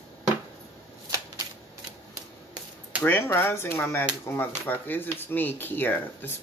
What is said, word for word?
Grand Rising, my magical motherfuckers. It's me, Kia, the